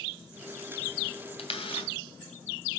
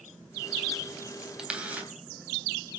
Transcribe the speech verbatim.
(no speech)